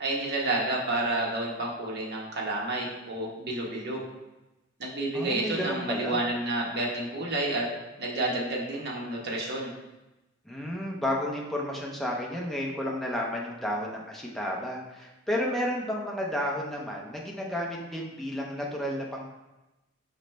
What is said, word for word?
ay nilalaga para gawing pangkulay ng kalamay o bilo-bilo. Ah, Nagbibigay may ito ng gano'n pala. maliwanag na berdeng kulay at nagdadagdag din ng nutrisyon. Hmm, bagong impormasyon sa akin 'yan, ngayon ko lang nalaman yung dahon ng ashitaba. Pero meron bang mga dahon naman na ginagamit din bilang natural na